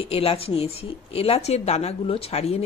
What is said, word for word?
এলাচ নিয়েছি, এলাচের দানাগুলো ছাড়িয়ে